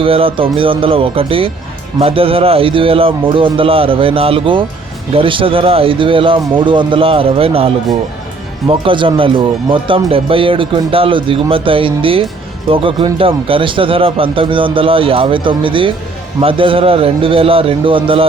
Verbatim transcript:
వేల తొమ్మిది వందల ఒకటి, మధ్య ధర ఐదు వేల మూడు వందల అరవై నాలుగు, గరిష్ట ధర ఐదు వేల మూడు వందల అరవై నాలుగు. మొక్కజొన్నలు మొత్తం డెబ్బై ఏడు క్వింటాలు దిగుమతి అయింది. ఒక క్వింటం కనిష్ట ధర పంతొమ్మిది వందల యాభై తొమ్మిది, మధ్య ధర రెండు వేల రెండు వందల